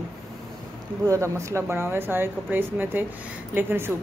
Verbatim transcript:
बहुत ज़्यादा मसला बना हुआ है। सारे कपड़े इसमें थे लेकिन